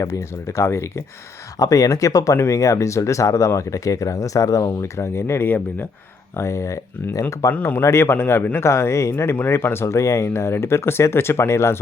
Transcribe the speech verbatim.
அப்படின்னு சொல்லிட்டு காவேரிக்கு. அப்போ எனக்கு எப்போ பண்ணுவீங்க அப்படின்னு சொல்லிட்டு சாரதாமா கிட்ட கேட்குறாங்க. சாரதாமா முழிக்கிறாங்க, என்னடி அப்படின்னு. எனக்கு பண்ணணும், முன்னாடியே பண்ணுங்க அப்படின்னு. கா என்னடி முன்னாடியே பண்ண சொல்கிறேன், ஏன் என்ன ரெண்டு பேருக்கும் சேர்த்து வச்சு பண்ணிடலான்னு